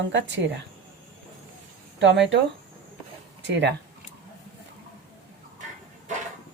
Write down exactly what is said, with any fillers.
লঙ্কা চেরা, tomato চেরা,